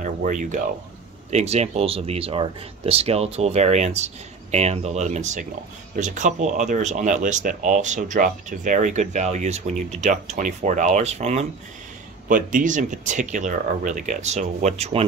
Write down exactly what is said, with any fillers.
matter where you go. Examples of these are the skeletal variants and the Leatherman signal. There's a couple others on that list that also drop to very good values when you deduct twenty-four dollars from them, but these in particular are really good. So which one